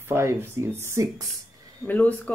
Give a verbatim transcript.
five, six. Me lose